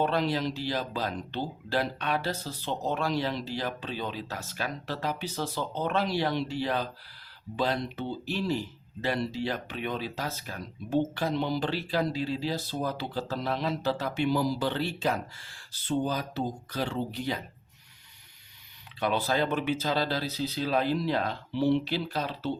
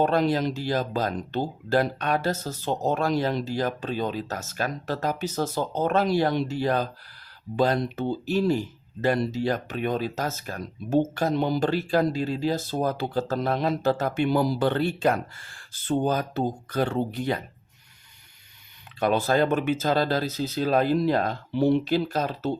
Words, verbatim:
orang yang dia bantu dan ada seseorang yang dia prioritaskan, tetapi seseorang yang dia bantu ini dan dia prioritaskan bukan memberikan diri dia suatu ketenangan, tetapi memberikan suatu kerugian. Kalau saya berbicara dari sisi lainnya, mungkin kartu